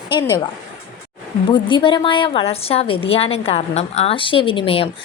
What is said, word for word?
എന്നിവ. ബുദ്ധിപരമായ വളർച്ചാ വ്യതിയാനം കാരണം ആശയവിനിമയം